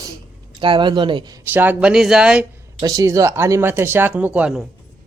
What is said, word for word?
કાંઈ વાંધો નહીં. શાક બની જાય પછી જો આની માથે શાક મૂકવાનું,